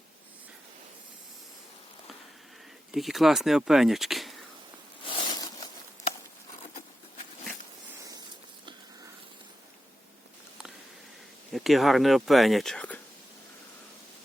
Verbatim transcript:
Які класні опенячки. Який гарний опенячок.